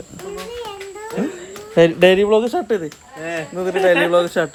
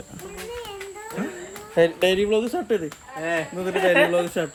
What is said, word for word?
daily vlog start ചെയ്തേ daily vlog start